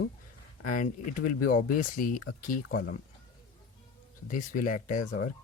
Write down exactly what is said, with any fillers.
and it will be obviously a key column. So this will act as our